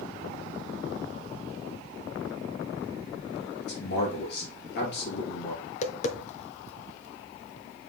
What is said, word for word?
It's marvelous. Absolutely marvelous.